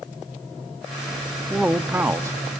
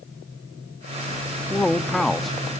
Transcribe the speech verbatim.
Roll calls.